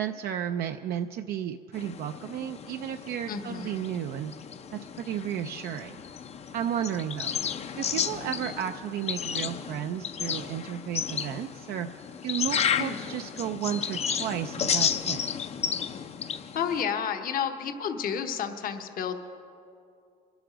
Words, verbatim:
Events are meant meant to be pretty welcoming, even if you're totally Mhm. new, and that's pretty reassuring. I'm wondering though, do people ever actually make real friends through interfaith events, or do most folks just go once or twice and that's it? Oh, yeah. You know, people do sometimes build